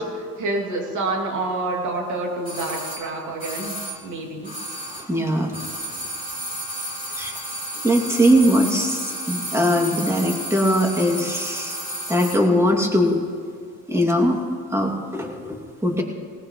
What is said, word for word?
his son or daughter to that trap again. Maybe. Yeah. Let's see what's uh, the director is director wants to, you know, uh, put it.